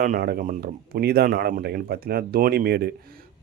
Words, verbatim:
நாடகமன்றம் புனிதா நாடகமன்றம் எங்கன்னு பார்த்தீங்கன்னா தோணிமேடு